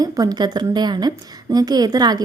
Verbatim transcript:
പൊൻകതിറിൻ്റെയാണ്. നിങ്ങൾക്ക് ഏത് റാഗി